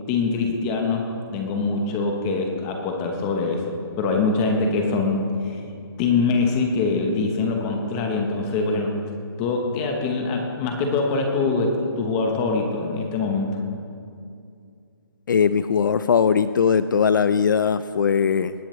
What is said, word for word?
team cristiano, tengo mucho que acotar sobre eso, pero hay mucha gente que son team Messi que dicen lo contrario. Entonces, bueno, tú que aquí, más que todo, ¿cuál es tu, tu jugador favorito en este momento? Eh, mi jugador favorito de toda la vida fue